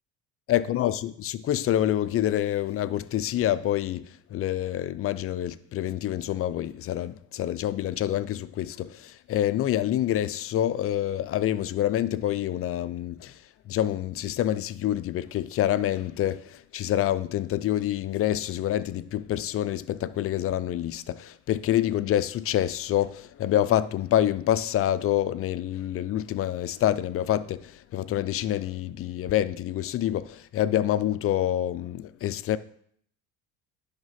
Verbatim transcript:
Ecco, no, su, su questo le volevo chiedere una cortesia, poi le- immagino che il preventivo, insomma, poi sarà, sarà, diciamo, bilanciato anche su questo. Eh, noi all'ingresso eh, avremo sicuramente poi una, mh, diciamo, un sistema di security perché chiaramente ci sarà un tentativo di ingresso sicuramente di più persone rispetto a quelle che saranno in lista. Perché le dico, già è successo, ne abbiamo fatto un paio in passato, nel- nell'ultima estate ne abbiamo fatte, abbiamo fatto una decina di di eventi di questo tipo e abbiamo avuto mh, estre-